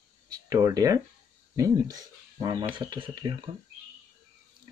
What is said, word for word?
store their names. মৰমৰ ছাত্ৰ ছাত্ৰীসকল,